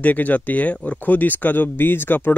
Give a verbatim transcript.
देके जाती है और खुद इसका जो बीज का प्रोडक्ट